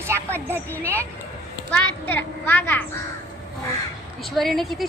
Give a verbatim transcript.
अशा पद्धतीने वागा. ईश्वरीने किती